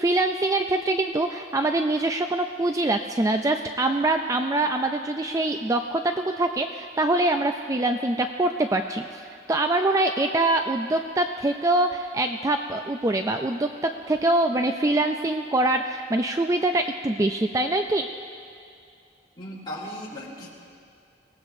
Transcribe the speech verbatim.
ফ্রিল্যান্সিংয়ের ক্ষেত্রে কিন্তু আমাদের নিজস্ব কোনো পুঁজি লাগছে না, জাস্ট আমরা আমরা আমাদের যদি সেই দক্ষতাটুকু থাকে তাহলেই আমরা ফ্রিল্যান্সিংটা করতে পারছি। তো আমার মনে হয় এটা উদ্যোক্তার থেকেও এক ধাপ উপরে, বা উদ্যোক্তার থেকেও মানে ফ্রিল্যান্সিং করার মানে সুবিধাটা একটু বেশি, তাই নয় কি? আমি মানে